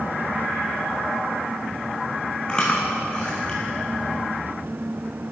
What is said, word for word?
(no speech)